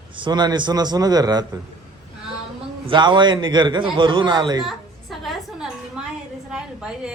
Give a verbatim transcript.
सोनाने सोना सोना घर राहत. जावयांनी घर कसं भरून आलंय. सगळ्या सुनांनी माहेरच राहिलं पाहिजे.